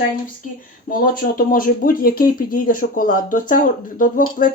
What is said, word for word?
Сенівський, молочного, то може будь-який підійде шоколад. До, цього, до двох плит